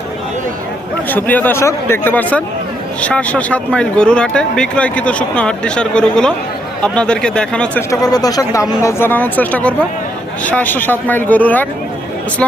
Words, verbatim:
সুপ্রিয় দর্শক, দেখতে পাচ্ছেন সাতশো সাত মাইল গরুর হাটে বিক্রয়কৃত শুকনো হাড্ডিসার গরুগুলো আপনাদেরকে দেখানোর চেষ্টা করবো। দর্শক, দাম জানানোর চেষ্টা করবো। সাতশো সাত মাইল গরুর হাট।